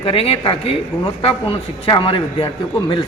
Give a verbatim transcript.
करेंगे ताकि गुणवत्तापूर्ण शिक्षा हमारे विद्यार्थियों को मिल